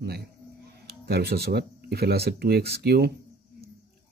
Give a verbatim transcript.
নাই। তাৰপিছত চাবা ইফালে আছে টু এক্স কিউ